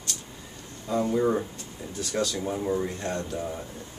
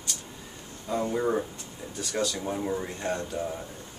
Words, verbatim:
Um, we were discussing one where we had uh,